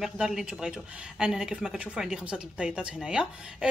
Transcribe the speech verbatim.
المقدار اللي نتوما بغيتو. انا هنا كيف ما كتشوفوا عندي خمسه البيضات هنايا.